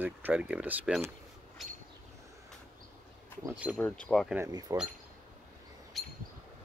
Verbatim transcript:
Try to give it a spin. What's the bird squawking at me for?